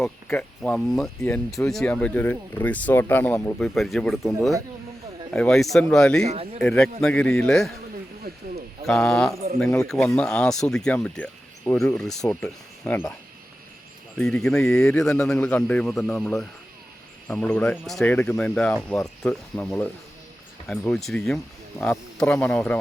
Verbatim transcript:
ഒക്കെ വന്ന് എൻജോയ് ചെയ്യാൻ പറ്റിയൊരു റിസോർട്ടാണ് നമ്മളിപ്പോൾ പരിചയപ്പെടുത്തുന്നത്. വൈസൻ വാലി രത്നഗിരിയിൽ കാ നിങ്ങൾക്ക് വന്ന് ആസ്വദിക്കാൻ പറ്റിയ ഒരു റിസോർട്ട്. വേണ്ട ഇരിക്കുന്ന ഏരിയ തന്നെ നിങ്ങൾ കണ്ടു കഴിയുമ്പോൾ തന്നെ നമ്മൾ നമ്മളിവിടെ സ്റ്റേ എടുക്കുന്നതിൻ്റെ ആ വർത്ത് നമ്മൾ അനുഭവിച്ചിരിക്കും. അത്ര മനോഹരമാണ്.